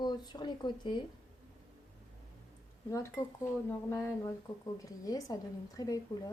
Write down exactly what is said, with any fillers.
Sur les côtés, noix de coco normale, noix de coco grillée, ça donne une très belle couleur.